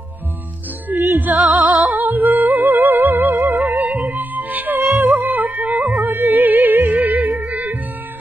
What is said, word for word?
심장을 태워버린